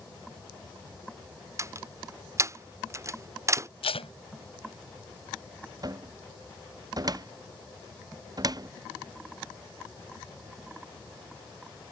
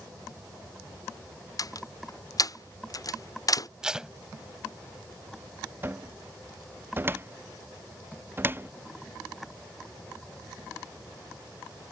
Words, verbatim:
(no speech)